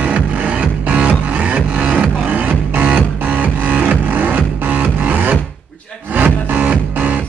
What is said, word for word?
(no speech)